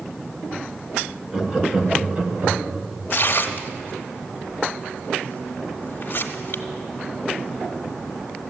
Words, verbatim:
(no speech)